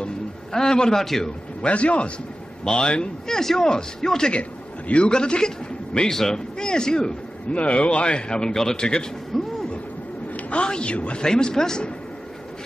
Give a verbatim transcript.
Um, and what about you? Where's yours? Mine? Yes, yours. Your ticket. Have you got a ticket? Me, sir? Yes, you. No, I haven't got a ticket. Ooh. Are you a famous person?